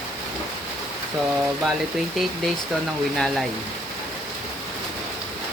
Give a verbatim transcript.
So, bali twenty-eight days to ng winalay.